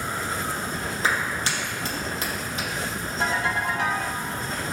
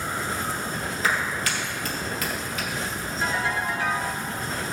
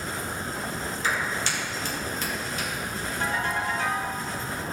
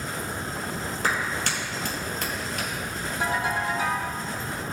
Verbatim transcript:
(no speech)